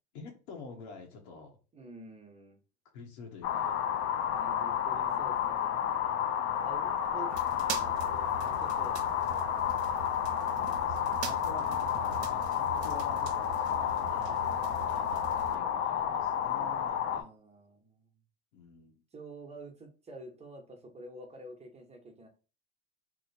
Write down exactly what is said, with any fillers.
えっと思うぐらいちょっと、うーん。びっくりするというか。いや、本当にそうですね。買う、買う、ちょっと、私、バイトはできなかったから、副業がなかったから、はい。いけたっていうのはありますね。なんあか、ー、うん。情が移っちゃうと、やっぱそこでお別れを経験しなきゃいけない。